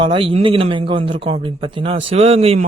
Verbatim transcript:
இன்னைக்கு நம்ம எங்க வந்திருக்கோம் அப்படின்னு பாத்தீங்கன்னா சிவகங்கை